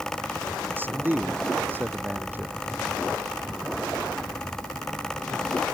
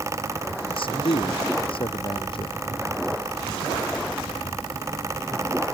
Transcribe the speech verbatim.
"Yes, indeed," said the manager.